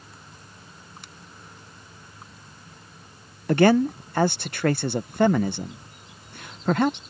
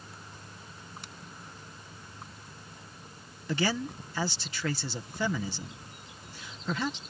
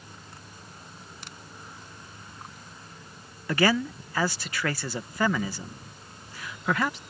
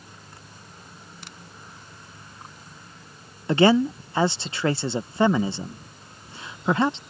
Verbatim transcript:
Again, as to traces of feminism, perhaps